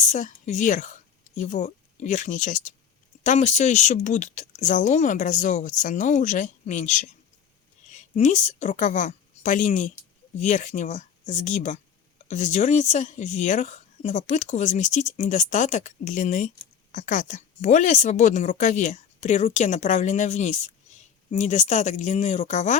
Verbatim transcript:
вверх, его верхняя часть. Там все еще будут заломы образовываться, но уже меньше. Низ рукава по линии верхнего сгиба вздернется вверх на попытку возместить недостаток длины оката. В более свободном рукаве при руке, направленной вниз, недостаток длины рукава